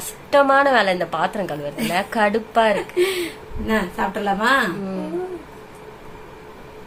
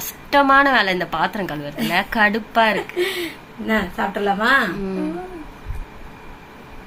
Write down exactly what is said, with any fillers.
கஷ்டமான வேலை இந்த பாத்திரம் கழுவுறதுல, கடுப்பா இருக்கு. சாப்பிடலாமா?